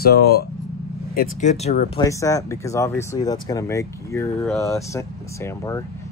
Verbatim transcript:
So it's good to replace that because obviously that's going to make your uh, sandbar